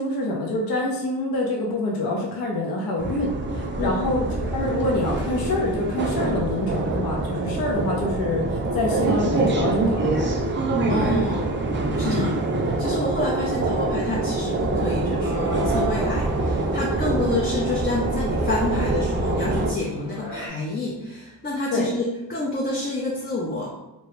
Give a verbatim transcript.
是什么？就是占星的这个部分主要是看人还有运，然后如果你要看事儿，就是看事儿能不能成的话，就是事儿的话，就是在西方来讲就好。其实我后来发现塔罗牌它其实不可以就是说预测未来，它更多的是就是这样，在你翻牌的时候，你要去解读那个牌意，那它其实更多的是一个自我